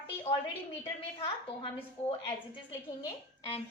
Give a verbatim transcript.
already metre में था तो हम इसको एज इट इज लिखेंगे एंड